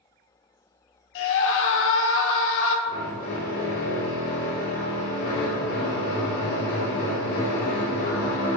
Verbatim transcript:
(no speech)